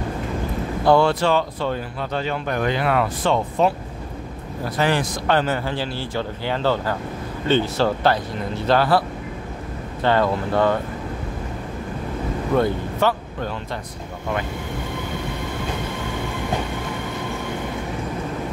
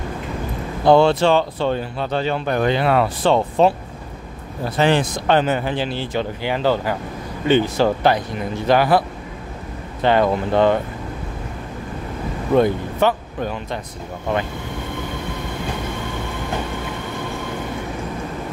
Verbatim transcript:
我做手影和这种百合线上受风，相信是二门很久已久的平安豆的绿色带型能机站哈，在我们的瑞芳瑞芳站使用，各位。